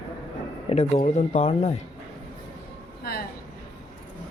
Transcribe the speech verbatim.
এটা গোবর্ধন পাহাড় নয়? হ্যাঁ।